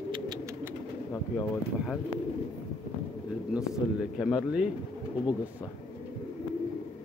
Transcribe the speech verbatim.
اكو اول فحل بنص الكمرلي وبقصه.